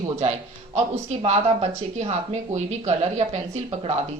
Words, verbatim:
हो जाए और उसके बाद आप बच्चे के हाथ में कोई भी कलर या पेंसिल पकड़ा दीजिए।